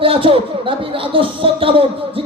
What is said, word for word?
আছো নবীর আদর্শ কেমন